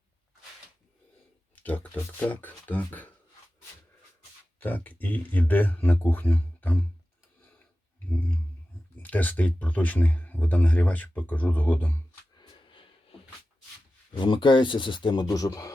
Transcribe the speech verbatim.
Так, так, так, так. Так, і йде на кухню. Там теж стоїть проточний водонагрівач, покажу згодом. Вмикається система дуже